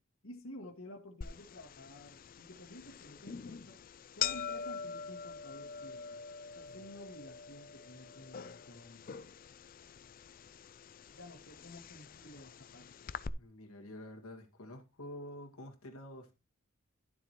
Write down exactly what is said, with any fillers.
Y sí, uno tiene la oportunidad de trabajar independientemente de empresa. Toda empresa necesita un contador sí o sí. O sea, es una obligación que tiene que tener en Colombia. Ya no sé cómo se en Chile esa parte. Mira, yo la verdad desconozco cómo este lado